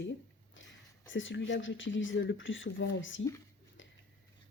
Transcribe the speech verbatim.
C'est celui-là que j'utilise le plus souvent aussi.